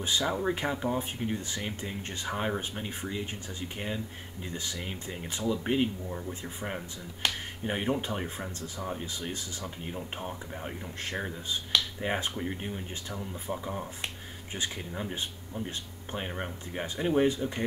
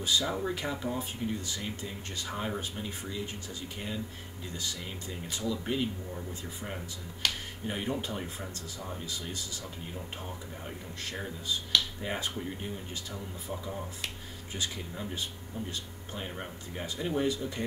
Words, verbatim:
With salary cap off, you can do the same thing. Just hire as many free agents as you can and do the same thing. It's all a bidding war with your friends. And, you know, you don't tell your friends this, obviously. This is something you don't talk about. You don't share this. They ask what you're doing, just tell them to fuck off. Just kidding. I'm just, I'm just playing around with you guys. Anyways, okay.